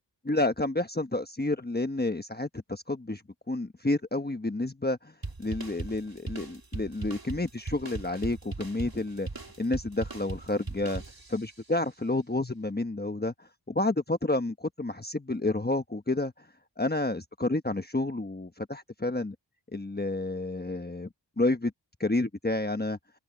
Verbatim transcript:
لأ، كان بيحصل تقصير لإن ساعات التاسكات مش بتكون fair أوي بالنسبة لل لل لل ل لكمية الشغل اللي عليك وكمية ال الناس الداخلة والخارجة، فمش بتعرف اللي هو توازن ما بين ده وده، وبعد فترة من كتر ما حسيت بالإرهاق وكده، أنا استقريت عن الشغل وفتحت فعلًا ال private career بتاعي أنا.